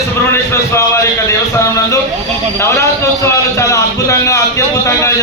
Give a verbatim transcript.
సుబ్రహ్మణ్యేశ్వర స్వామి వారి యొక్క దేవస్థానం నందు నవరాత్రోత్సవాలు చాలా అద్భుతంగా అత్యద్భుతంగా